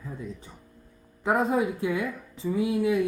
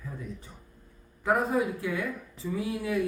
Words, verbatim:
해야 되겠죠. 따라서 이렇게 주민의